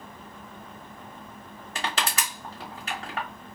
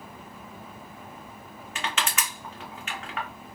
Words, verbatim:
(no speech)